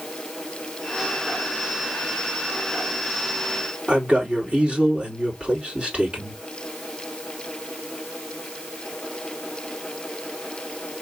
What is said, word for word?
I've got your easel and your place is taken.